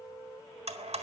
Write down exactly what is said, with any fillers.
(no speech)